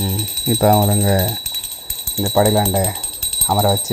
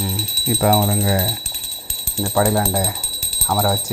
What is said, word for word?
இப்போ அவங்கள இந்த படையிலாண்ட அமர வச்சு